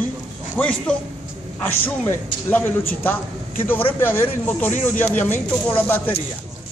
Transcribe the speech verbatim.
Questo assume la velocità che dovrebbe avere il motorino di avviamento con la batteria.